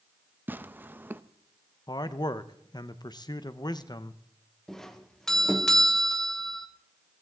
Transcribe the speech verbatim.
Hard work and the pursuit of wisdom